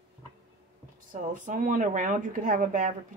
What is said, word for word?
So someone around you could have a bad reputation.